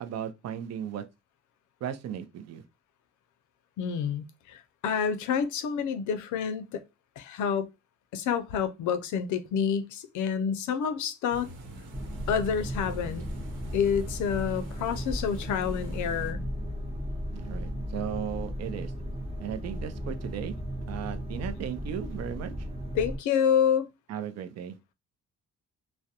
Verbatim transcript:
about finding what resonates with you? Hmm. I've tried so many different help self-help books and techniques, and some have stuck, others haven't. It's a process of trial and error. All right. So it is. And I think that's for today. Uh, Tina, thank you very much. Thank you. Have a great day.